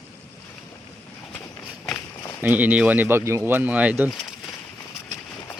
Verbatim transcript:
Nang iniwan ni Bag yung uwan mga idol.